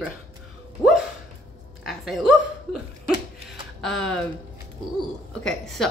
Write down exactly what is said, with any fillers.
bruh. Woo! I said woo. um, ooh, okay, so